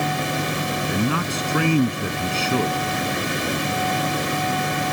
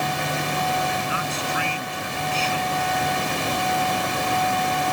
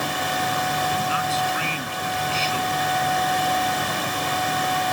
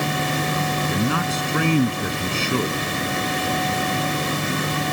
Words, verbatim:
not strange that he should.